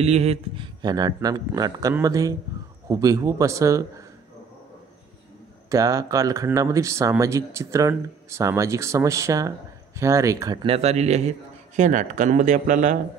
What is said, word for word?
केली आहेत। ह्या नाटकां नाटकांमध्ये हुबेहूब असं त्या कालखंडामधील सामाजिक चित्रण, सामाजिक समस्या ह्या रेखाटण्यात आलेल्या आहेत। ह्या नाटकांमध्ये आपल्याला